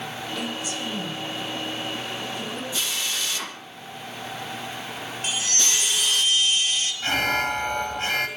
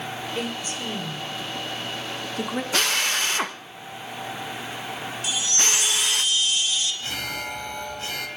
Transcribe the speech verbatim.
eighteen. The grip.